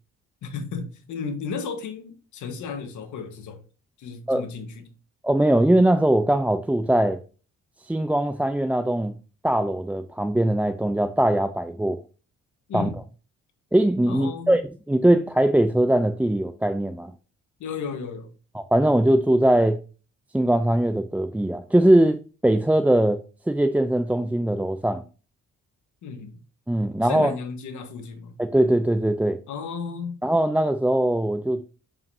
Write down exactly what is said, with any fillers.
你你那时候听陈势安的时候会有这种就是这么近距离？哦，没有，因为那时候我刚好住在星光三月那栋大楼的旁边的那一栋叫大雅百货方嗯，栋。诶，你你哦，对你对台北车站的地理有概念吗？有有有有，哦，反正我就住在星光三月的隔壁啊，就是北车的世界健身中心的楼上。嗯，嗯，然在南后，洋街那附近吗？哎，对对对对对，哦，然后那个时候我就